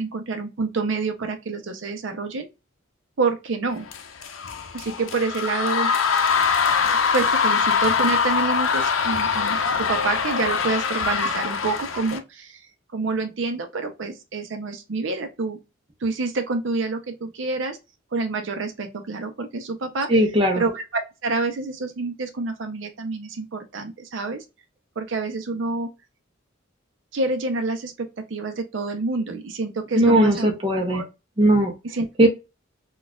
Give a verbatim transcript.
encontrar un punto medio para que los dos se desarrollen, ¿por qué no? Así que por ese lado, pues te felicito poner también límites con, con tu papá, que ya lo puedas verbalizar un poco como, como lo entiendo, pero pues esa no es mi vida. Tú, tú hiciste con tu vida lo que tú quieras, con el mayor respeto, claro, porque es su papá. Sí, claro. Pero verbalizar a veces esos límites con la familia también es importante, ¿sabes? Porque a veces uno quiere llenar las expectativas de todo el mundo y siento que eso no, no se puede, no. Y siento,